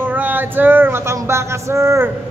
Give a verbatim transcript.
Alright sir, matamba ka sir.